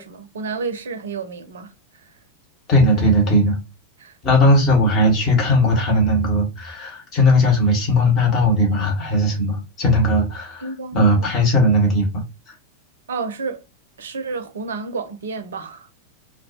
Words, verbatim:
什么湖南卫视很有名嘛。对的，对的，对的。然后当时我还去看过他的那个，就那个叫什么星光大道，对吧？还是什么？就那个星光呃拍摄的那个地方。哦，是是湖南广电吧？